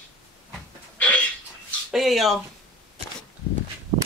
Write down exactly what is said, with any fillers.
But yeah, y'all.